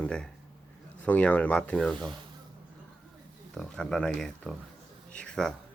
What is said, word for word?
근데 송이향을 맡으면서 또 간단하게 또 식사